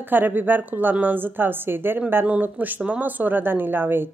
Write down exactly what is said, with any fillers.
Karabiber kullanmanızı tavsiye ederim. Ben unutmuştum ama sonradan ilave ettim.